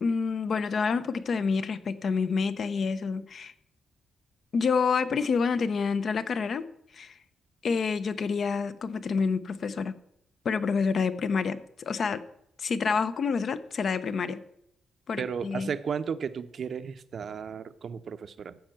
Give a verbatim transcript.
Mm, bueno, te voy a hablar un poquito de mí respecto a mis metas y eso. Yo al principio cuando tenía que entrar a la carrera, eh, yo quería convertirme en profesora, pero profesora de primaria. O sea, si trabajo como profesora, será de primaria. Pero ¿hace Porque cuánto que tú quieres estar como profesora?